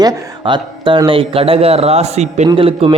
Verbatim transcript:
அத்தனை கடக ராசி பெண்களுக்குமே